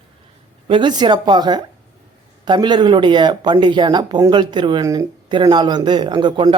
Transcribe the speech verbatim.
வெகு சிறப்பாக தமிழர்களுடைய பண்டிகையான பொங்கல் திருவ திருநாள் வந்து அங்கே கொண்டாட